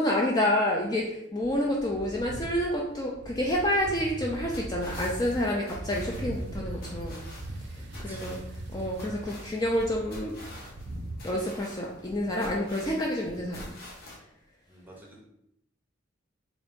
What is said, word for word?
아니다. 이게 모으는 것도 모으지만 쓰는 것도 그게 해봐야지 좀 할 수 있잖아. 안 쓰는 사람이 갑자기 쇼핑 못하는 것처럼. 그래서 어 그래서 그 균형을 좀 연습할 수 있는 사람 아니면 그런 생각이 좀 있는 사람.